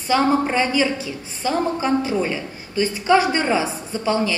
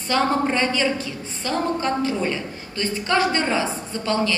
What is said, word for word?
самопроверки, самоконтроля. То есть каждый раз заполняя